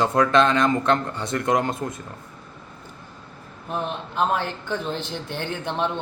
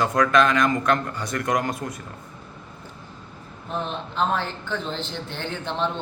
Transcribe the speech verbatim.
સફળતા અને આ મુકામ હાસિલ કરવામાં શું છે? આમાં એક જ હોય છે, ધૈર્ય તમારું